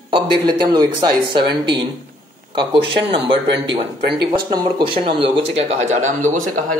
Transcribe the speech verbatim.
अब देख लेते हैं हम लोग एक्सरसाइज सेवनटीन का question number twenty one. Twenty first number question में हम लोगों से क्या कहा जा रहा है, हम लोगों से कहा